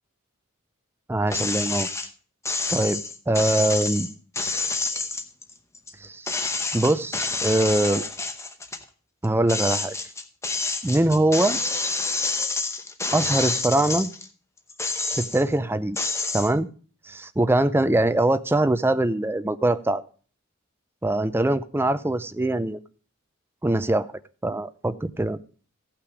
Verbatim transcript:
عاش، الله ينور. طيب. آم، بص، آه، هقول لك على حاجة. مين هو أشهر الفراعنة في التاريخ الحديث؟ تمام. وكمان كان يعني هو اتشهر بسبب المقبرة بتاعته، فأنت غالبا ممكن تكون عارفه، بس إيه يعني، كنا ناسيه أو حاجة، ففكر كده.